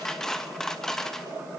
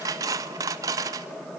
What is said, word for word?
(no speech)